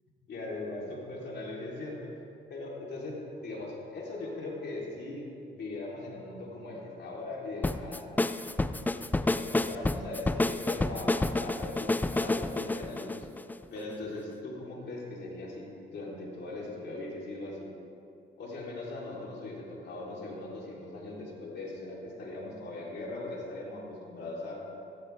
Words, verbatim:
y además tu personalidad, es cierto. Pero entonces, digamos, eso yo creo que si viviéramos en un mundo como el que está ahora y dejáramos pasarnos a ese, a, a glorificar la música en adultos. Pero entonces, ¿tú cómo crees que sería si durante toda la historia hubiese sido así? O si al menos a nosotros nos hubiese tocado, no sé, unos doscientos años después de eso, ¿será que estaríamos todavía en guerra o ya estaríamos acostumbrados a